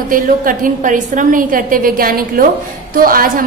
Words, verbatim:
होते, लोग कठिन परिश्रम नहीं करते वैज्ञानिक लोग, तो आज हम